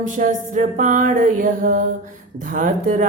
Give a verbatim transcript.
शस्त्रपाणयः धातरा